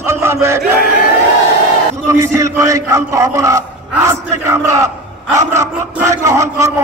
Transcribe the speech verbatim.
সম্মান রয়েছে। শুধু মিছিল করে ক্ষান্ত হব না, আজ থেকে আমরা আমরা প্রত্যয় গ্রহণ করব।